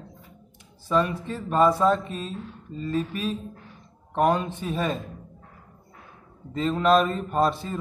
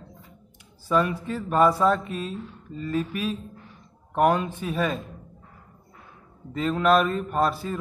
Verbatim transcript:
संस्कृत भाषा की लिपि कौन सी है? देवनागरी, फारसी,